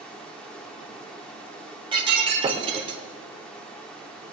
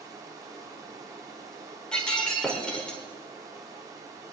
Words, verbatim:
(no speech)